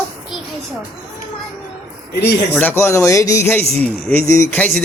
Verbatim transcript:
কি খাইছো? এডি খাইছি। ওটা কোন এই দি খাইছি, এই দি খাইছি।